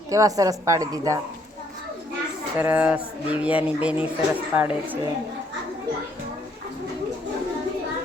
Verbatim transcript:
કેવા સરસ પાડી દીધા. સરસ. દિવ્યાની બેની સરસ પાડે છે.